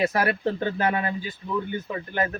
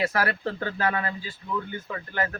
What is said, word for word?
S R F तंत्रज्ञानाने म्हणजे slow release fertiliser